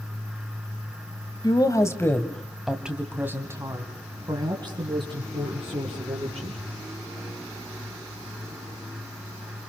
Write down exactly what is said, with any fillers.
Fuel has been, up to the present time, perhaps the most important source of energy.